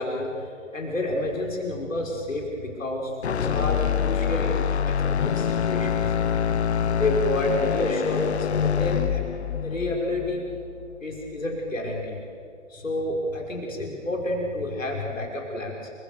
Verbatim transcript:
and where emergency numbers saved because phones are crucial in emergency situations. They provide reassurance, and reliability is, isn't guaranteed. So I think it's important to have backup plans.